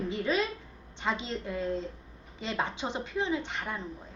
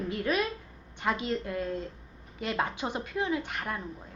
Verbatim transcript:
의미를 자기에 맞춰서 표현을 잘하는 거예요.